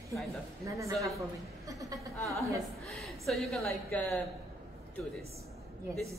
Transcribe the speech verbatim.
kind of. Nine and so, a half for me. uh, yes. So you can like uh, do this. Yes. This is